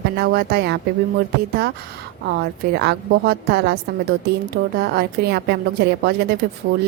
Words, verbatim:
बना हुआ था, यहाँ पे भी मूर्ति था और फिर आग बहुत था, रास्ता में दो तीन ठो था और फिर यहाँ पे हम लोग झरिया पहुँच गए थे। फिर फूल